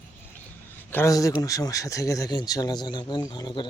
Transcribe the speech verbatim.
কারো যদি কোনো সমস্যা থেকে থাকে ইনশাল্লাহ জানাবেন ভালো করে